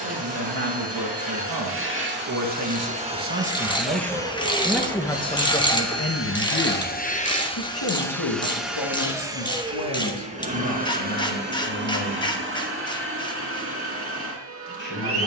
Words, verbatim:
and and how we've worked so hard for attaining such precise confirmation, unless we had some definite end in view. This journey too has a prominence and squareness which nothing else can emulate.